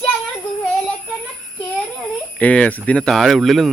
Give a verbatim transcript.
ഇതിന് താഴെ ഉള്ളിൽ